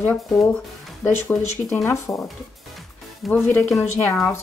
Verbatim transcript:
a cor das coisas que tem na foto. Vou vir aqui nos realces